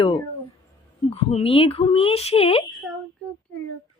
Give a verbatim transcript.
ঘুমিয়ে ঘুমিয়ে সে